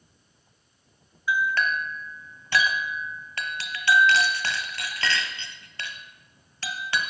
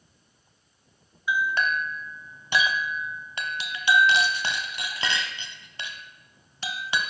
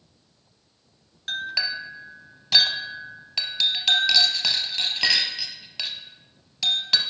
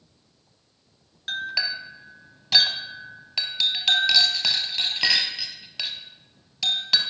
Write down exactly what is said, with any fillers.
(no speech)